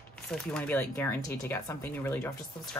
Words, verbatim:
So if you want to be like guaranteed to get something, you really do have to subscribe.